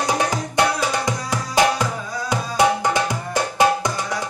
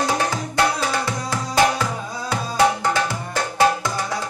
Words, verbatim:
(no speech)